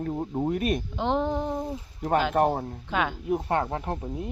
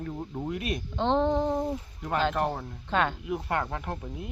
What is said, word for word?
อยู่ดูดิโอ้อยู่บ้านเก่าค่ะอยู่ภาคบ้านทบแบบนี้